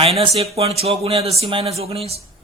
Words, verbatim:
minus એક point છ ગુણ્યા દસ માઇનસ ઓગણીસ